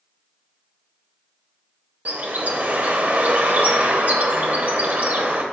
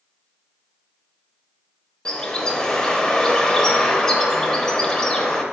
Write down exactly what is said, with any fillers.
(no speech)